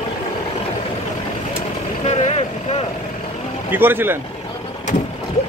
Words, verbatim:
কি করেছিলেন?